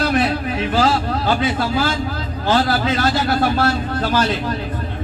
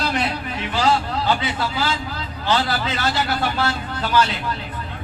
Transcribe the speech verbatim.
है कि वह अपने सम्मान और अपने राजा का सम्मान संभाले।